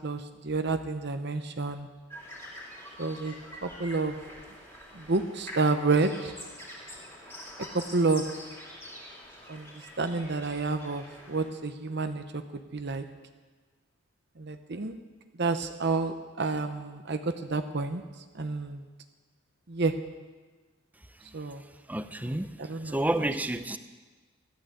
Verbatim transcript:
plus the other things I mentioned. There was a couple of books that I've read, a couple of understanding that I have of what the human nature could be like. And I think that's how um, I got to that point. And yeah, so Okay. I don't So know. what makes you